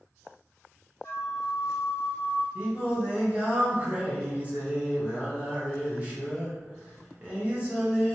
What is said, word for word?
People think I'm crazy, but I'm not really sure. And you tell me